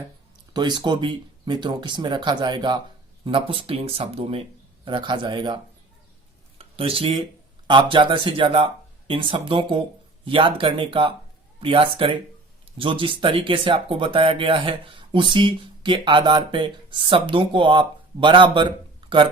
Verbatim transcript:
तो इसको भी मित्रों किस में रखा जाएगा, नपुंसकलिंग शब्दों में रखा जाएगा। तो इसलिए आप ज्यादा से ज्यादा इन शब्दों को याद करने का प्रयास करें। जो जिस तरीके से आपको बताया गया है उसी के आधार पे शब्दों को आप बराबर